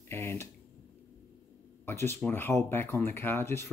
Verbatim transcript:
and I just want to hold back on the car just for